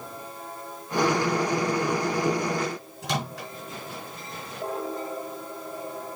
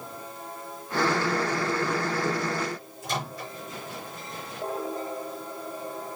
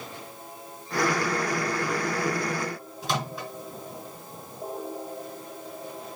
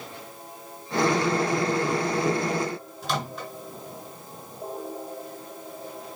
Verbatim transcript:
(no speech)